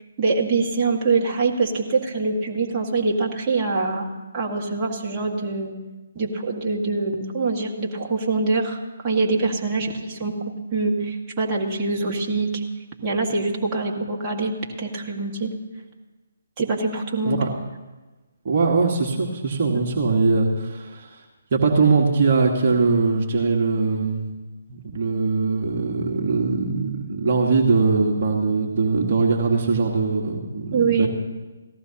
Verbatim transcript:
Beh, baisser un peu le hype parce que peut-être le public en soi, il est pas prêt à à recevoir ce genre de de pro de de comment dire? De profondeur quand il y a des personnages qui sont beaucoup plus, tu vois, dans le philosophique. Il y en a, c'est juste regarder pour regarder, peut-être le motif. C'est pas fait pour tout le monde. Ouais, ouais, ouais, c'est sûr, c'est sûr, bien sûr. Il n'y a pas tout le monde qui a, qui a le, je dirais, le, le, le- l'envie de, ben, de, de, de regarder ce genre de, Oui.